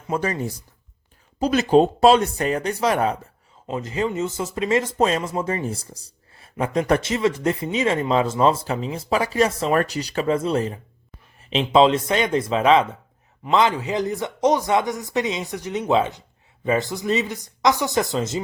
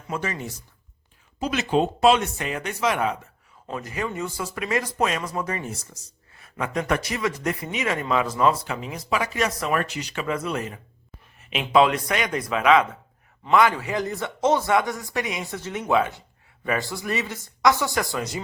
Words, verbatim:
modernista. Publicou Pauliceia Desvairada, onde reuniu seus primeiros poemas modernistas, na tentativa de definir e animar os novos caminhos para a criação artística brasileira. Em Pauliceia Desvairada, Mário realiza ousadas experiências de linguagem, versos livres, associações de